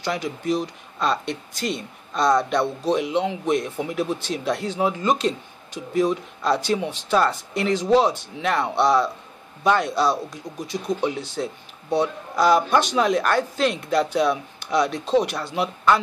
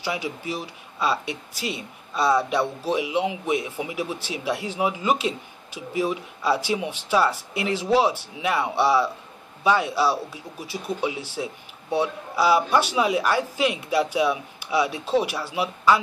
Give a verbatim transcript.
trying to build uh, a team uh, that will go a long way, a formidable team, that he's not looking to build a team of stars. In his words now, uh, by uh, Ugochukwu Olise. But uh, personally, I think that um, uh, the coach has not